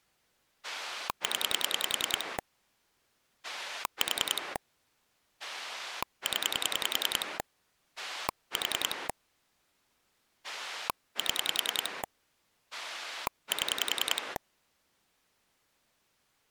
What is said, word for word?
(no speech)